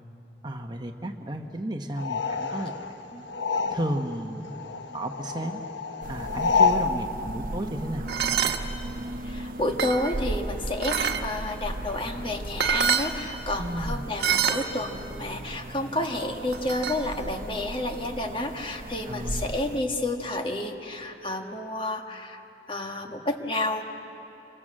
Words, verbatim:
Ờ, vậy thì các bữa ăn chính thì sao nè? Bạn có thường bỏ buổi sáng, à, ăn trưa với đồng nghiệp, còn buổi tối thì thế nào? Buổi tối thì mình sẽ, ờ, đặt đồ ăn về nhà ăn á, còn hôm nào mà cuối tuần mà không có hẹn đi chơi với lại bạn bè hay là gia đình á, thì mình sẽ đi siêu thị, ờ, mua, ờ, một ít rau